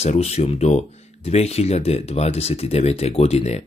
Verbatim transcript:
sa Rusijom do dve hiljade dvadeset devete godine